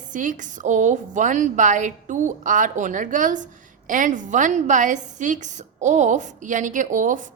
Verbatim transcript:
six of one by two are honor girls and one by six of यानी कि of